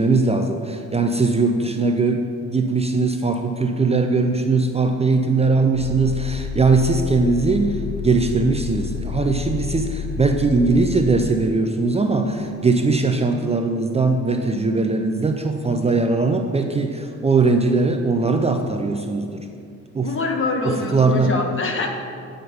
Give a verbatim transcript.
lazım. Yani siz yurt dışına gitmişsiniz, farklı kültürler görmüşsünüz, farklı eğitimler almışsınız. Yani siz kendinizi geliştirmişsiniz. Hani şimdi siz belki İngilizce dersi veriyorsunuz ama geçmiş yaşantılarınızdan ve tecrübelerinizden çok fazla yararlanıp belki o öğrencilere onları da aktarıyorsunuzdur. Uf, Umarım öyle olur. Ufuklarda. Hocam.